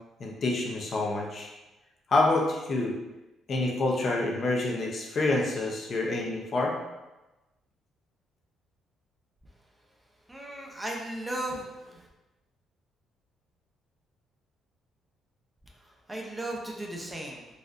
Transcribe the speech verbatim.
and teach me so much. How about you? Any cultural immersion experiences you're aiming for? Mm, I love I love to do the same.